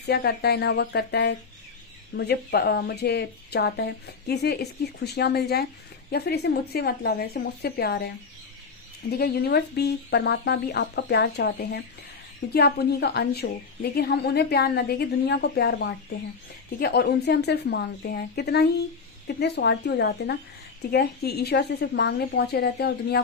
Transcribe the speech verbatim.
क्या करता है ना, वर्क करता है, मुझे आ, मुझे चाहता है कि इसे इसकी खुशियाँ मिल जाएं, या फिर इसे मुझसे मतलब है, इसे मुझसे प्यार है। ठीक है, यूनिवर्स भी, परमात्मा भी आपका प्यार चाहते हैं क्योंकि आप उन्हीं का अंश हो, लेकिन हम उन्हें प्यार न देके दुनिया को प्यार बांटते हैं। ठीक है, और उनसे हम सिर्फ मांगते हैं। कितना ही कितने स्वार्थी हो जाते हैं ना। ठीक है, कि ईश्वर से सिर्फ मांगने पहुंचे रहते हैं और दुनिया